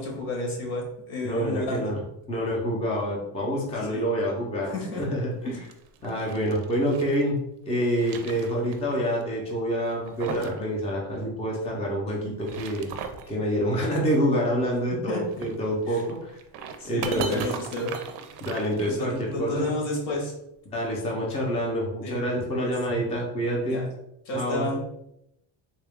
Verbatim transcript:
去胡歌嘅笑啊！no, no lo he jugado, vamos a buscarlo y lo voy a jugar. Ay, bueno, bueno Kevin, eh, te dejo ahorita, voy a, de hecho voy a, voy a revisar acá si puedo descargar un jueguito que, que me dieron ganas de jugar hablando de todo, de todo un poco. Sí, eh, pero bueno, dale, entonces cualquier cosa. Nos vemos después. Dale, estamos charlando. Muchas gracias por la llamadita, cuídate. Chao, chao.